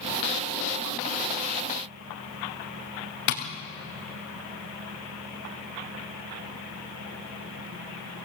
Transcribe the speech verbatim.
(no speech)